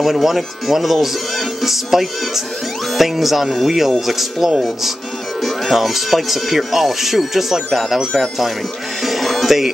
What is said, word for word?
When one one of those spiked things on wheels explodes, um, spikes appear. Oh shoot! Just like that. That was bad timing. They